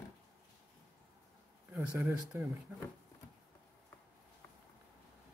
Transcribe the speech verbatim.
A hacer esto, me imagino.